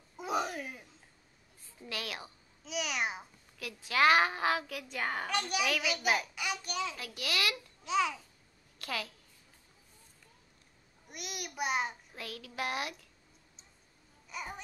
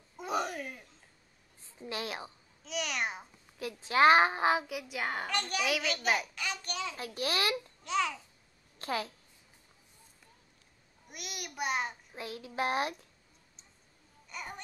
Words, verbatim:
Snail. Snail. Good job. Good job. Again, Favorite again, book. Again. Again? Yes. Okay. Ladybug. Ladybug.